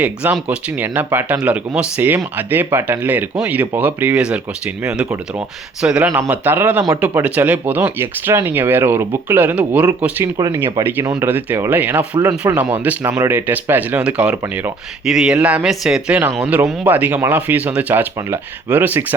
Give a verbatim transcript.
Exam question என்ன பேட்டர்னில் இருக்குமோ சேம் அதே பேட்டர்னில் இருக்கும். இது போக ப்ரீவியஸ் இயர் கொஸ்டினுமே வந்து கொடுத்துருவோம். ஸோ இதெல்லாம் நம்ம தர்றதை மட்டும் படித்தாலே போதும். எக்ஸ்ட்ரா நீங்கள் வேறு ஒரு புக்கில் இருந்து ஒரு கொஸ்டின் கூட நீங்கள் படிக்கணுன்றது தேவையில்லை. ஏன்னா ஃபுல் அண்ட் ஃபுல் நம்ம வந்து நம்மளுடைய டெஸ்ட் பேட்சில் வந்து கவர் பண்ணிடுறோம். இது எல்லாமே சேர்த்து நாங்கள் வந்து ரொம்ப அதிகமாகலாம் ஃபீஸ் வந்து சார்ஜ் பண்ணல. வெறும் சிக்ஸ்